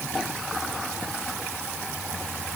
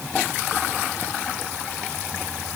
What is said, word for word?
(no speech)